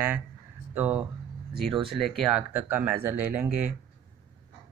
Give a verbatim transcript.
है तो ज़ीरो से लेके आग तक का मेज़र ले लेंगे।